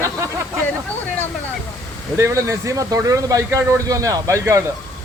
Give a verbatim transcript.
ഇവിടെ ഇവിടെ നസീമ തൊടുവിടുന്ന് ബൈക്കായിട്ട് ഓടിച്ചു വന്നെയാ ബൈക്കായിട്ട്